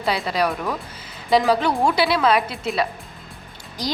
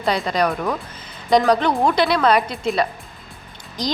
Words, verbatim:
ಹೇಳ್ತಾ ಇದ್ದಾರೆ ಅವರು. ನನ್ನ ಮಗಳು ಊಟನೇ ಮಾಡ್ತಿತ್ತಿಲ್ಲ.